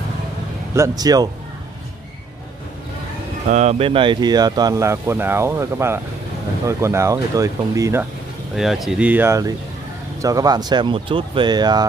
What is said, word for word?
lận chiều. À, bên này thì toàn là quần áo thôi các bạn ạ. Thôi quần áo thì tôi không đi nữa. Tôi chỉ đi, đi cho các bạn xem một chút về